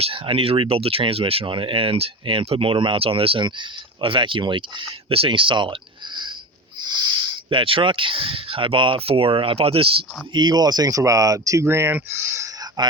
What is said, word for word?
I need to rebuild the transmission on it and, and put motor mounts on this and a vacuum leak. This thing's solid. That truck I bought for, I bought this Eagle, I think for about two grand. I